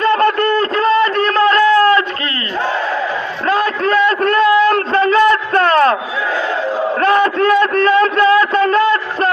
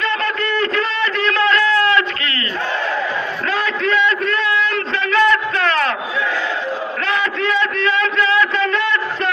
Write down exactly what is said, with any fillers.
शिवाजी महाराज की राष्ट्रीय सीएम संघाचा राष्ट्रीय सीएमच्या संघाचा